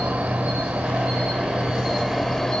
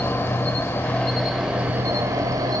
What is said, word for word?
(no speech)